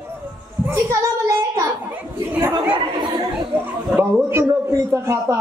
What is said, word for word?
जी सलाम अलैकुम। बहुत लोग पीता खाता